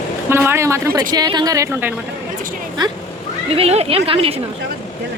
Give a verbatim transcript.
మనం వాడే మాత్రం ప్రత్యేకంగా రేట్లు ఉంటాయి అనమాట. ఇవి ఏం కాంబినేషన్?